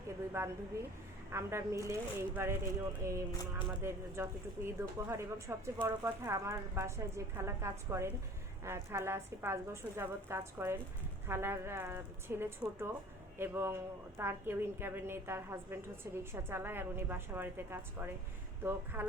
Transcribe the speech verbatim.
দুই বান্ধবী আমরা মিলে এইবারের এই আমাদের যতটুকু ঈদ উপহার, এবং সবচেয়ে বড় কথা আমার বাসায় যে খালা কাজ করেন, খালা আজকে পাঁচ বছর যাবৎ কাজ করেন। খালার ছেলে ছোট এবং তার কেউ ইনকামে নেই, তার হাজব্যান্ড হচ্ছে রিক্সা চালায় আর উনি বাসা বাড়িতে কাজ করে। তো খালা